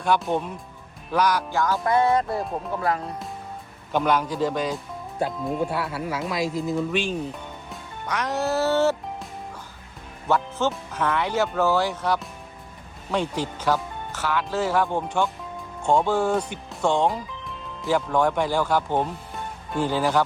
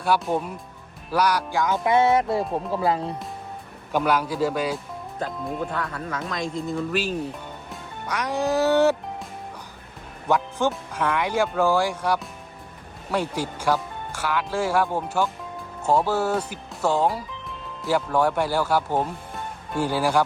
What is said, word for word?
ครับผมลากยาวแป๊ดเลยผมกำลังกำลังจะเดินไปจัดหมูกระทะหันหลังไม่ทีนึงมันวิ่งป๊าดวัดฟึบหายเรียบร้อยครับไม่ติดครับขาดเลยครับผมช็อกขอเบอร์สิบสองเรียบร้อยไปแล้วครับผมนี่เลยนะครับ